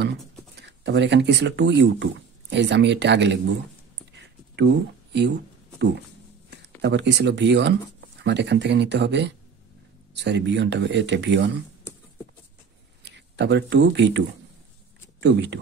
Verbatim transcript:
তারপর এখানে কি ছিল টু ইউ টু, এই যে আমি এটা আগে লিখবো টু ইউ টু। তারপর কি ছিল ভি ওয়ান, আমার এখান থেকে নিতে হবে, সরি ভি ওয়ানটা এটা ভি ওয়ান। তারপরে two V two, two V two.